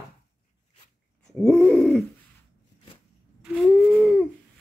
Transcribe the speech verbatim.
Ooh.